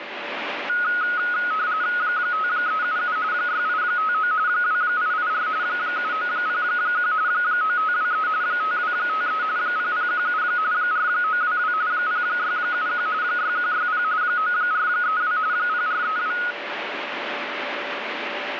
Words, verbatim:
(no speech)